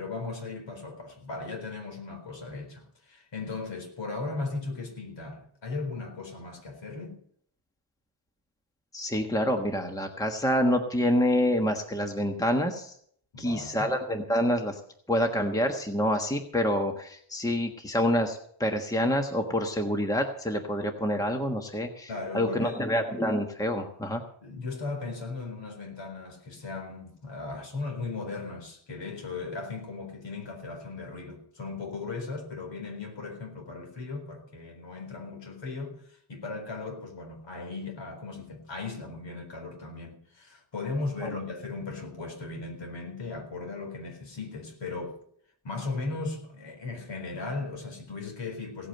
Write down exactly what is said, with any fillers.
Pero vamos a ir paso a paso. Vale, ya tenemos una cosa hecha. Entonces, por ahora me has dicho que es pintar. ¿Hay alguna cosa más que hacerle? Sí, claro, mira, la casa no tiene más que las ventanas. Quizá Vale. las ventanas las pueda cambiar, si no así, pero sí, quizá unas persianas o por seguridad se le podría poner algo, no sé, Claro, algo que no se porque vea tan feo. Ajá. yo estaba pensando en unas ventanas que sean, ah, son unas muy modernas, que de hecho eh, hacen como que tienen cancelación de ruido. Son un poco gruesas, pero vienen bien, por ejemplo, para el frío, para que no entra mucho el frío, y para el calor, pues bueno, ahí, ah, ¿cómo se dice? Aísla muy bien el calor también. Podemos verlo y hacer un presupuesto, evidentemente, acorde a lo que necesites, pero más o menos, eh, en general, o sea, si tuvieses que decir, pues